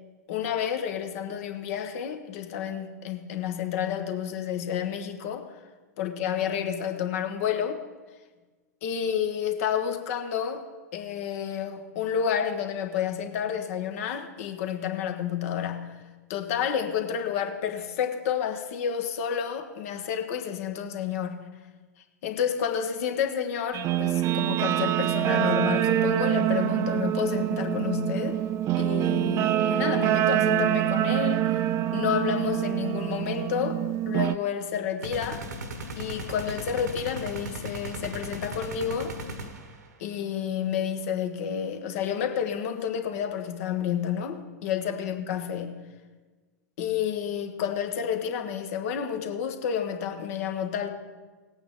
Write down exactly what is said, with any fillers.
Una vez regresando de un viaje, yo estaba en, en- en la central de autobuses de Ciudad de México porque había regresado de tomar un vuelo y estaba buscando eh, un lugar en donde me podía sentar, desayunar y conectarme a la computadora. Total, encuentro el lugar perfecto, vacío, solo, me acerco y se sienta un señor. Entonces, cuando se siente el señor, pues como cualquier persona normal, supongo, le pregunto, ¿me puedo sentar con usted? Y, y nada, me invitó a sentarme con él, no hablamos en ningún momento, luego él se retira y cuando él se retira me dice, se presenta conmigo y me dice de que, o sea, yo me pedí un montón de comida porque estaba hambrienta, ¿no? Y él se pidió un café. Y cuando él se retira me dice, bueno, mucho gusto, yo me, ta- me llamo tal.